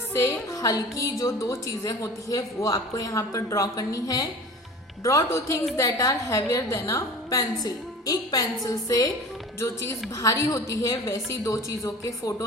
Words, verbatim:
से हल्की जो दो चीजें होती है वो आपको यहाँ पर ड्रॉ करनी है। Draw two things that are heavier than a pencil. एक पेंसिल से जो चीज भारी होती है वैसी दो चीजों के फोटो